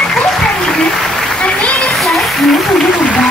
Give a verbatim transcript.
Hello, President. My name is Life New Sujukumba.